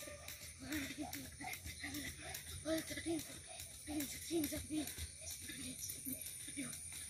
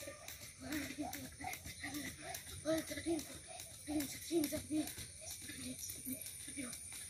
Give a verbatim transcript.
Trinta, trinta, trinta, trinta,